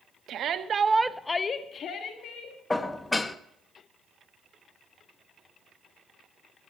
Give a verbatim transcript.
Ten dollars? Are you kidding me?